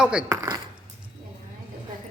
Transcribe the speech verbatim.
કંઈક